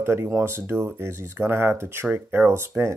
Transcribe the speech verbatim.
that he wants to do is he's going to have to trick Errol Spence